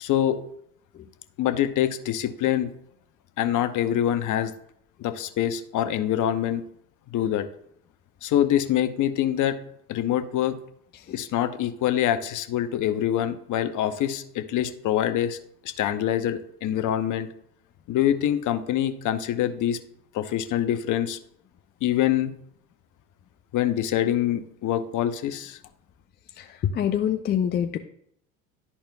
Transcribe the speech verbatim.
So, but it takes discipline, and not everyone has the space or environment do that. So this make me think that remote work is not equally accessible to everyone, while office at least provide a standardized environment. Do you think company consider these professional difference even when deciding work policies? I don't think they do.